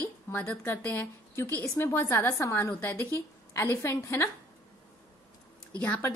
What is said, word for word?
मदद करते हैं, क्योंकि इसमें बहुत ज्यादा सामान होता है। देखिए एलिफेंट है ना, यहाँ पर